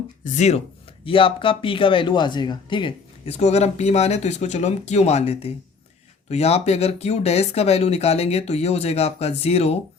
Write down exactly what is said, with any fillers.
Zero, ये आपका P का वैल्यू आ जाएगा। ठीक है, इसको अगर हम पी माने तो इसको चलो हम क्यू मान लेते हैं। तो यहाँ पे अगर क्यू डैश का वैल्यू निकालेंगे तो ये हो जाएगा आपका ज़ीरो